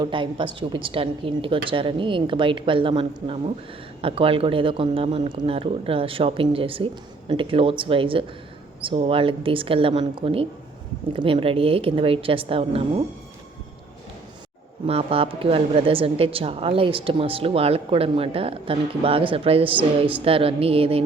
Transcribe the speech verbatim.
Timepass చూపించడానికి ఇంటికి వచ్చారని ఇంకా బయటకు వెళ్దాం అనుకున్నాము. అక్క వాళ్ళు కూడా ఏదో కొందాం అనుకున్నారు షాపింగ్ చేసి, అంటే క్లోత్స్ వైజ్. సో వాళ్ళకి తీసుకెళ్దాం అనుకొని ఇంకా మేము రెడీ అయ్యి కింద వెయిట్ చేస్తూ ఉన్నాము. మా పాపకి వాళ్ళ బ్రదర్స్ అంటే చాలా ఇష్టం అసలు, వాళ్ళకి కూడా అనమాట. తనకి బాగా సర్ప్రైజెస్ ఇస్తారు అన్నీ, ఏదైనా